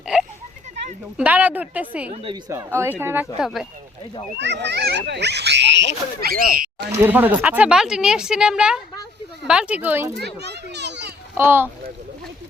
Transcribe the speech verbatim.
দাঁড়া ধরতেছি। ও এখানে রাখতে হবে। আচ্ছা বালতি নিয়ে এসছি না আমরা, বালতি কই? ও